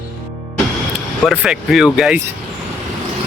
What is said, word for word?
Perfect view, guys.